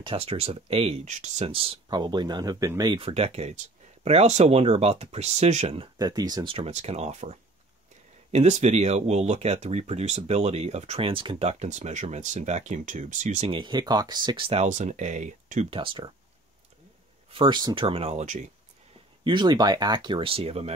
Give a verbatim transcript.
testers have aged, since probably none have been made for decades. But I also wonder about the precision that these instruments can offer. In this video, we'll look at the reproducibility of transconductance measurements in vacuum tubes using a Hickok six thousand A tube tester. First, some terminology. Usually by accuracy of a